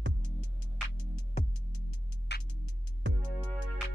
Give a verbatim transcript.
(no speech)